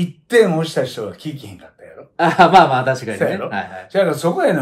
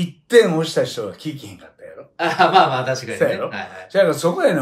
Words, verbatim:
一点押した人は聞きへんかったやろ。ああ、まあまあ確かにね。そうやろ。はいはい。じゃあそこやね